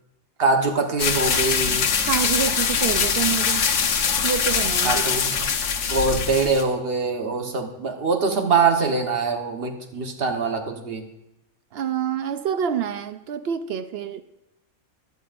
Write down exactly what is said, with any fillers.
काजू कतली हो गई, काजू कतली तो फेवरेट है मेरी, वो तो बनाएंगे। और पेड़े हो गए, वो सब वो तो सब बाहर से लेना है, वो मिठ मिष्ठान वाला कुछ भी। अ, ऐसा करना है तो ठीक है फिर।